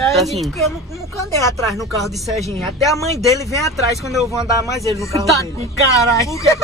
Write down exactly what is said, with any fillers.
É, assim. Eu não, nunca andei atrás no carro de Serginho. Até a mãe dele vem atrás quando eu vou andar mais ele no carro tá dele. Tá com caralho.